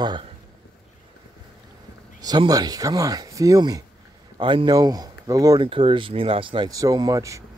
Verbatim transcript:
Somebody, come on, feel me. I know the Lord encouraged me last night so much.